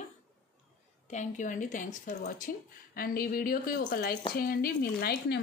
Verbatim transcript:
Thank you అండి. Thanks for watching. And ఈ వీడియోకి ఒక లైక్ చేయండి. మీ లైక్